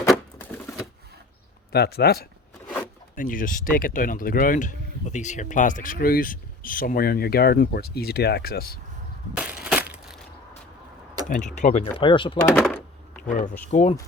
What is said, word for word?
That's that. Then you just stake it down onto the ground with these here plastic screws somewhere in your garden where it's easy to access. Then just plug in your power supply to wherever it's going.